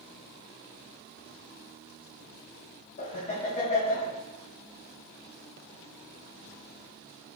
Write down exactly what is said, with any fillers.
(no speech)